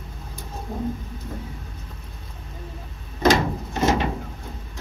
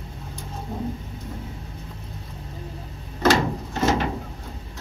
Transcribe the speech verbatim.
(no speech)